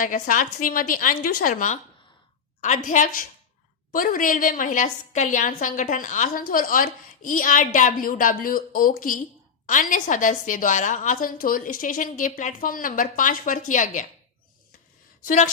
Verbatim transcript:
के साथ श्रीमती अंजू शर्मा अध्यक्ष पूर्व रेलवे महिला कल्याण संगठन आसनसोल और E R W W O की अन्य सदस्य द्वारा आसनसोल स्टेशन के प्लेटफॉर्म नंबर पाँच पर किया गया। सुरक्षा